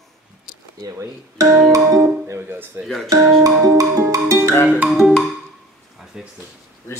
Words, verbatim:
Yeah, wait. Yeah. There we go, it's fixed. You gotta trash it. Scrap it. I fixed it.